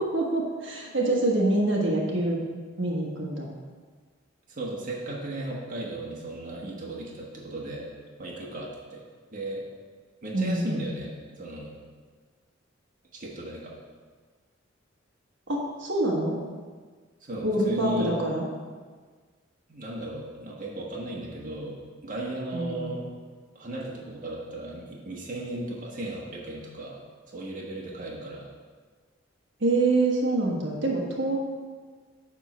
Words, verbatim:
え、じゃあそれでみんなで野球見に行くんだ。そうそう、せっかくね、北海道にそんないいとこできたってことで、まあ行くかって言って。で、めっちゃ安いんだようん。ね、その、チケット代が。あ、そうなの？そう、普ボールパークだ通に、から？なんだろう、なんかよくわかんないんだけど、外野うん。の離れたとことかだったらににせんえんとかせんはっぴゃくえんとか、そういうレベルで買えるから、ええ、そうなんだ。でも、遠、